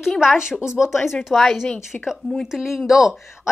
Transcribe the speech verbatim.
Aqui embaixo, os botões virtuais, gente, fica muito lindo.